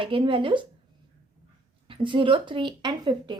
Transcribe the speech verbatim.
eigenvalues zero, three and fifteen.